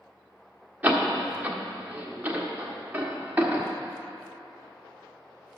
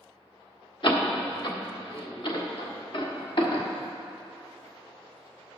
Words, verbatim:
(no speech)